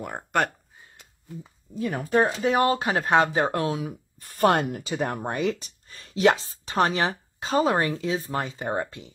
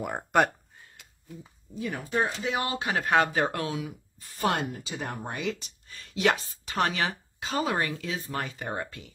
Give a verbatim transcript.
similar, but you know, they're, they all kind of have their own fun to them, right? Yes, Tanya, coloring is my therapy.